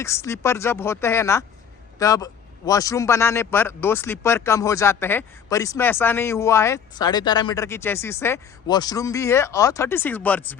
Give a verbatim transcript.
Sleeper जब होते हैं ना तब वॉशरूम बनाने पर दो स्लीपर कम हो जाते हैं, पर इसमें ऐसा नहीं हुआ है। साढ़े तेरह मीटर की चेसिस है, वॉशरूम भी है और थर्टी सिक्स बर्थ्स भी।